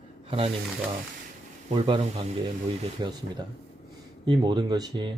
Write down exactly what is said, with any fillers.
하나님과 올바른 관계에 놓이게 되었습니다. 이 모든 것이